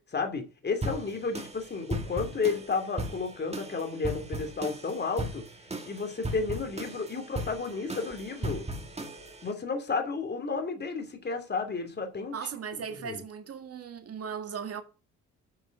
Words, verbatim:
Sabe? Esse é o nível de, tipo assim, o quanto ele tava colocando aquela mulher num pedestal tão alto, e você termina o livro, e o protagonista do livro, você não sabe o, o nome dele sequer, sabe? Ele só tem... Nossa, mas aí faz muito um- uma alusão